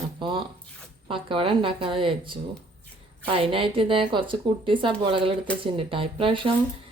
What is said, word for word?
അപ്പോൾ പക്കവട ഉണ്ടാക്കാമെന്ന് വിചാരിച്ചു. അപ്പം അതിനായിട്ട് ഇതേ കുറച്ച് കുട്ടി സബോളകൾ എടുത്ത് വെച്ചിട്ടുണ്ട്. ഇപ്രാവശ്യം